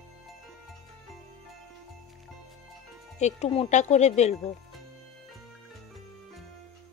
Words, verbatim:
একটু মোটা করে বেলবো।